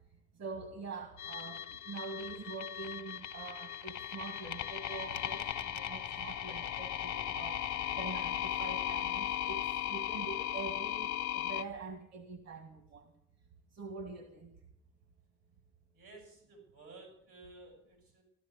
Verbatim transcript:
So yeah, uh, nowadays working, uh, it's not limited to office, and it's not limited to uh, the nine to five timings. It's you can do everywhere and anytime you want. So what do you think? Yes, the work, uh, it's